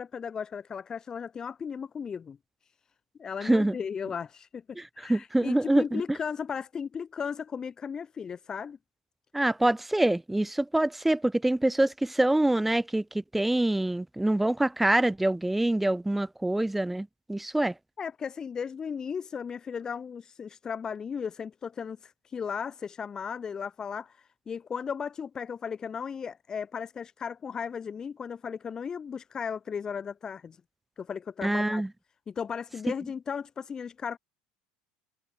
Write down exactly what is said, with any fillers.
pedagógica daquela creche, ela já tem uma pinima comigo. Ela me odeia, eu acho. E, tipo, implicância, parece que tem implicância comigo e com a minha filha, sabe? Ah, pode ser. Isso pode ser, porque tem pessoas que são, né, que, que tem, não vão com a cara de alguém, de alguma coisa, né? Isso é. É, porque assim, desde o início, a minha filha dá uns, uns trabalhinhos, eu sempre tô tendo que ir lá, ser chamada, ir lá falar. E aí, quando eu bati o pé, que eu falei que eu não ia, é, parece que elas ficaram com raiva de mim, quando eu falei que eu não ia buscar ela três horas da tarde, que eu falei que eu trabalhava. Ah, Então, parece que sim. desde então, tipo assim, eles ficaram